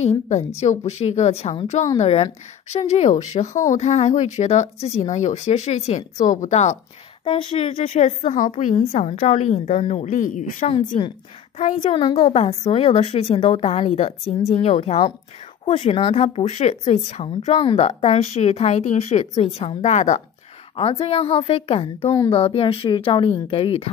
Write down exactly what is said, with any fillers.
颖本就不是一个强壮的人，甚至有时候他还会觉得自己呢有些事情做不到。但是这却丝毫不影响赵丽颖的努力与上进，她依旧能够把所有的事情都打理得井井有条。或许呢，她不是最强壮的，但是她一定是最强大的。而最让浩飞感动的，便是赵丽颖给予她